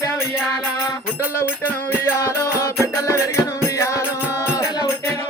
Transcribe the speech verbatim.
ఉయ్యాలో పుట్టల్లో పుట్టను ఉయ్యాలో బిడ్డల్లో పెరిగను ఉయ్యాలో